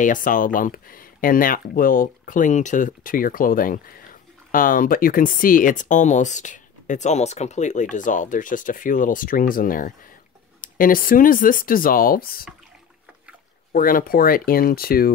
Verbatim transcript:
a solid lump, and that will cling to, to your clothing. Um, but you can see it's almost, it's almost completely dissolved. There's just a few little strings in there. And as soon as this dissolves, we're going to pour it into